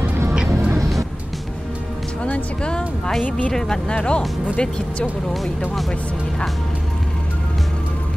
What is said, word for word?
저는 지금 마이비를 만나러 무대 뒤쪽으로 이동하고 있습니다.